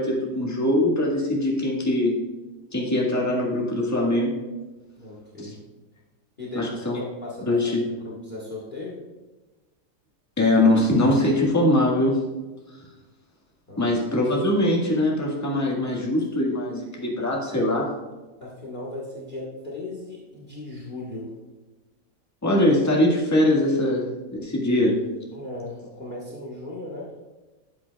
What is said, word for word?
ter um jogo para decidir quem que, quem que entrará no grupo do Flamengo. Ok. E depois Acho que são quem passa dois para tipos. grupos é sorteio? É, eu não, não sei te informar, viu? Mas provavelmente, né, para ficar mais, mais justo e mais equilibrado, sei lá. A final vai ser dia treze de julho. Olha, eu estaria de férias essa, esse dia. É, começa em junho, né?